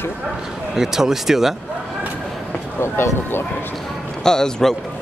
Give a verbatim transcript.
I could totally steal that. Well, that would look like it. Oh, that was rope.